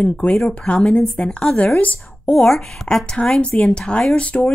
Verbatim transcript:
in greater prominence than others, or at times the entire story